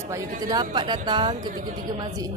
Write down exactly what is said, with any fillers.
supaya kita dapat datang ke tiga-tiga masjid ini.